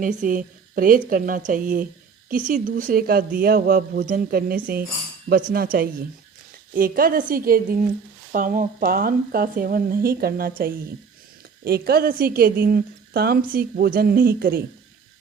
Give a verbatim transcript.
करने से परहेज करना चाहिए। किसी दूसरे का दिया हुआ भोजन करने से बचना चाहिए। एकादशी के दिन पाव पान का सेवन नहीं करना चाहिए। एकादशी के दिन तामसिक भोजन नहीं करें।